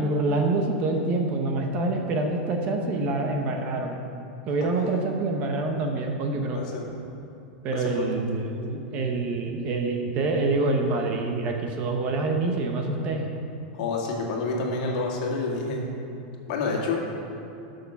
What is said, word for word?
burlándose todo el tiempo. Nomás estaban esperando esta chance y la embarraron. Tuvieron otra chance y la embarraron también. Porque, pero, pero el, el, el Inter, digo, el Madrid, mira que hizo dos goles al inicio y yo me asusté. Oh, sí, yo cuando vi también el dos a cero yo dije, bueno, de hecho,